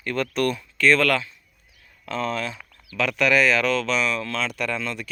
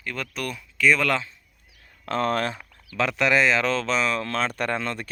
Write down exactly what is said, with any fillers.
ಇವತ್ತು ಕೇವಲ ಬರ್ತಾರೆ ಯಾರೋ ಬ ಮಾಡ್ತಾರೆ ಅನ್ನೋದಕ್ಕೆ